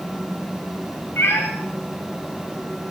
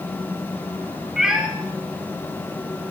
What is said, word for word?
(no speech)